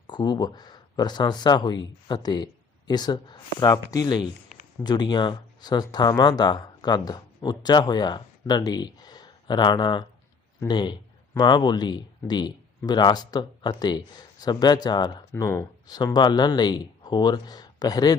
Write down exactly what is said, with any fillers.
ਖੂਬ ਪ੍ਰਸ਼ੰਸਾ ਹੋਈ ਅਤੇ ਇਸ ਪ੍ਰਾਪਤੀ ਲਈ ਜੁੜੀਆਂ ਸੰਸਥਾਵਾਂ ਦਾ ਕੱਦ ਉੱਚਾ ਹੋਇਆ। ਢੰਡੀ ਰਾਣਾ ਨੇ ਮਾਂ ਬੋਲੀ ਦੀ ਵਿਰਾਸਤ ਅਤੇ ਸੱਭਿਆਚਾਰ ਨੂੰ ਸੰਭਾਲਣ ਲਈ ਹੋਰ ਪਹਿਰੇ